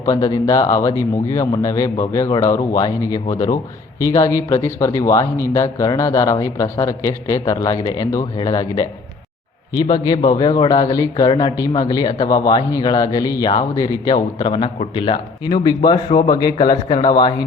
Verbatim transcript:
ಒಪ್ಪಂದದಿಂದ ಅವಧಿ ಮುಗಿಯುವ ಮುನ್ನವೇ ಭವ್ಯಗೌಡ ಅವರು ವಾಹಿನಿಗೆ ಹೋದರು. ಹೀಗಾಗಿ ಪ್ರತಿಸ್ಪರ್ಧಿ ವಾಹಿನಿಯಿಂದ ಕರ್ಣ ಧಾರಾವಾಹಿ ಪ್ರಸಾರಕ್ಕೆ ಸ್ಟೇ ತರಲಾಗಿದೆ ಎಂದು ಹೇಳಲಾಗಿದೆ. ಈ ಬಗ್ಗೆ ಭವ್ಯಗೌಡ ಆಗಲಿ, ಕರ್ಣ ಟೀಮ್ ಆಗಲಿ ಅಥವಾ ವಾಹಿನಿಗಳಾಗಲಿ ಯಾವುದೇ ರೀತಿಯ ಉತ್ತರವನ್ನು ಕೊಟ್ಟಿಲ್ಲ. ಇನ್ನು ಬಿಗ್ ಬಾಸ್ ಶೋ ಬಗ್ಗೆ ಕಲರ್ಸ್ ಕನ್ನಡ ವಾಹಿನಿ